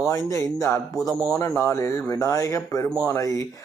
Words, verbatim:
வாய்ந்த இந்த அற்புதமான நாளில் விநாயகப் பெருமானை